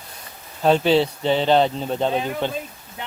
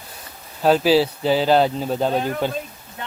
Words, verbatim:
અલ્પેશ જયરાજ ને બધા બાજુ ઉપર